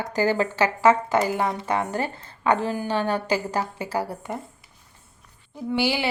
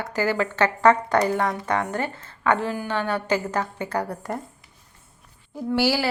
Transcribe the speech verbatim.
ಆಗ್ತಾಯಿದೆ, but cut ಆಗ್ತಾ ಇಲ್ಲ ಅಂತ ಅಂದರೆ ಅದನ್ನು ನಾವು ತೆಗೆದಾಕಬೇಕಾಗುತ್ತೆ. ಇದು ಮೇಲೆ